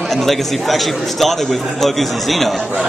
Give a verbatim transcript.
And the legacy actually started with Pogus and Xeno.